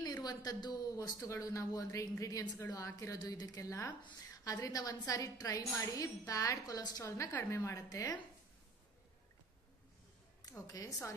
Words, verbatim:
ಇರುವಂತದ್ದು ವಸ್ತುಗಳು ನಾವು ಅಂದ್ರೆ ಇಂಗ್ರೀಡಿಯೆಂಟ್ಸ್ ಗಳು ಹಾಕಿರೋದು ಇದಕ್ಕೆಲ್ಲ. ಅದರಿಂದ ಒಂದ್ಸಾರಿ ಟ್ರೈ ಮಾಡಿ, ಬ್ಯಾಡ್ ಕೊಲೆಸ್ಟ್ರಾಲ್ ನ ಕಡಿಮೆ ಮಾಡುತ್ತೆ. ಓಕೆ, ಸಾರಿ.